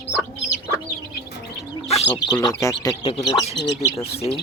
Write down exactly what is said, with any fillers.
সবগুলোকে একটা একটা করে ছেড়ে দিতেছি।